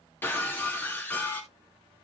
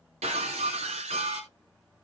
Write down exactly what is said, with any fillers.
(no speech)